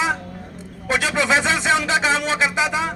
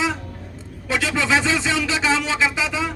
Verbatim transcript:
वो जो प्रोफेसर से उनका काम हुआ करता था,